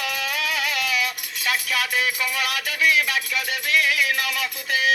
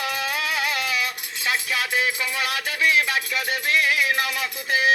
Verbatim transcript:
ସାକ୍ଷାତ କମଳା ଦେବୀ ବାକ୍ୟ ଦେବୀ ନମସ୍ତେ।